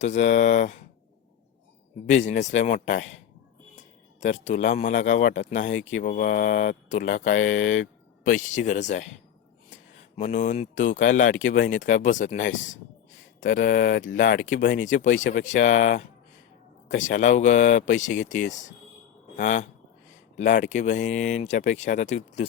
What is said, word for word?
तुझा बिझनेस लय मोठा आहे, तर तुला मला काय वाटत नाही की बाबा तुला काय पैशाची गरज आहे, म्हणून तू काय लाडकी बहिणीत काय बसत नाहीस. तर लाडकी बहिणीचे पैशापेक्षा कशाला उगा पैसे घेतीस हां? लाडकी बहीणच्यापेक्षा आता ती